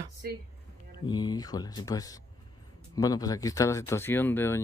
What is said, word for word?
Sí. Híjole, sí pues. Bueno, pues aquí está la situación de doña